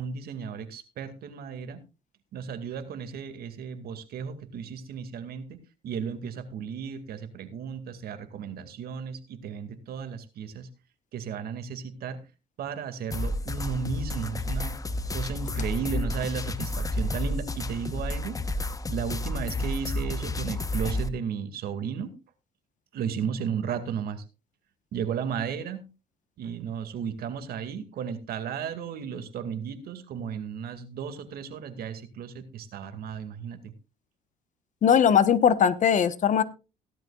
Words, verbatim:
un diseñador experto en madera, nos ayuda con ese, ese bosquejo que tú hiciste inicialmente y él lo empieza a pulir, te hace preguntas, te da recomendaciones y te vende todas las piezas que se van a necesitar para hacerlo uno mismo. Es una cosa increíble, no sabes la satisfacción tan linda. Y te digo algo, la última vez que hice eso con el closet de mi sobrino, lo hicimos en un rato nomás. Llegó la madera y nos ubicamos ahí con el taladro y los tornillitos, como en unas dos o tres horas ya ese closet estaba armado, imagínate. No, y lo más importante de esto, Armando,